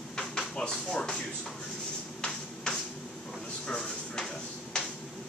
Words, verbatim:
plus four q squared over the square root of three s.